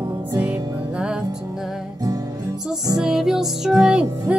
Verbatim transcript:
Save my life tonight, so save your strength.